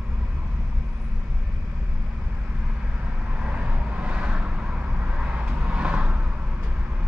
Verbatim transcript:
(no speech)